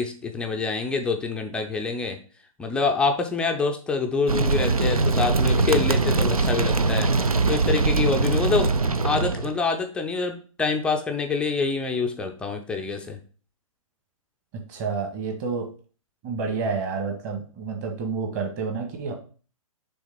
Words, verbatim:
इतने बजे आएंगे, दो तीन घंटा खेलेंगे। मतलब आपस में यार दोस्त दूर दूर भी रहते हैं तो साथ में खेल लेते तो अच्छा भी लगता है। तो इस तरीके की हॉबी में मतलब आदत मतलब आदत तो नहीं, मतलब टाइम पास करने के लिए यही मैं यूज़ करता हूँ एक तरीके से। अच्छा, ये तो बढ़िया है यार। मतलब मतलब तुम वो करते हो ना कि